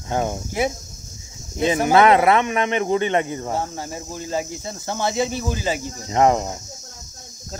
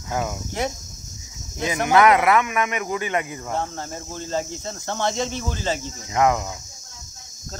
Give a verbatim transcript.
हाँ ये ना राम नामेर गोड़ी लागी राम नामेर गोड़ी लागी समाजेर भी गोड़ी लागी तो हाँ